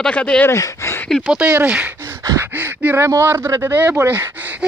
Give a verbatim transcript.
da cadere, il potere di Re Mordred è debole.